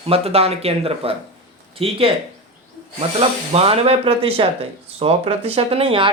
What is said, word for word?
मतदान केंद्र पर, ठीक है। मतलब बानवे प्रतिशत है, सौ प्रतिशत नहीं,